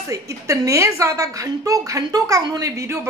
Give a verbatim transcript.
से इतने ज्यादा घंटों घंटों का उन्होंने वीडियो